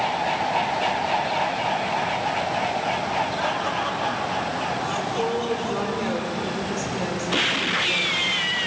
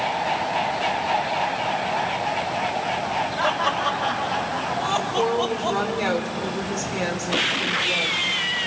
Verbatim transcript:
Running out, this